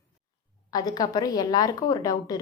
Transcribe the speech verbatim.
அதுக்கப்புறம் எல்லாருக்கும் ஒரு டவுட்